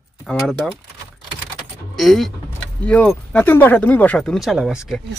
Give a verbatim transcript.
আমার দাও এই ইয়ো না তুমি বসা তুমি বসা তুমি চালাও আজকে